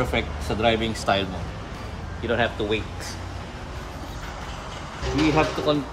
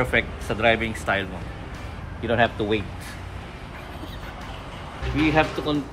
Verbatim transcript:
perfect sa driving style mo. You don't have to wait. We have to con